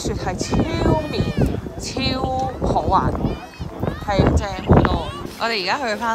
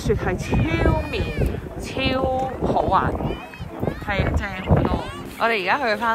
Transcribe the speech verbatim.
雪係超綿超好滑，係正好多。我哋而家去翻